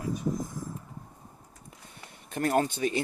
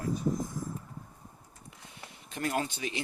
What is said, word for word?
Coming on to the